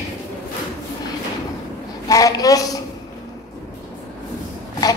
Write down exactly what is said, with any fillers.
Er ist